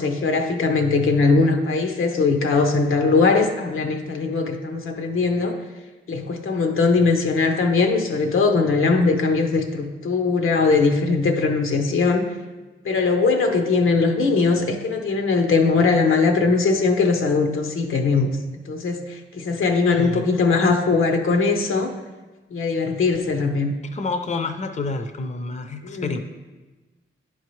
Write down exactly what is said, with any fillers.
geográficamente que en algunos países ubicados en tal lugares hablan esta lengua que estamos aprendiendo, les cuesta un montón dimensionar también, y sobre todo cuando hablamos de cambios de estructura o de diferente pronunciación. Pero lo bueno que tienen los niños es que no tienen el temor a la mala pronunciación que los adultos sí tenemos. Entonces quizás se animan un poquito más a jugar con eso y a divertirse también. Es como, como más natural, como más experimento.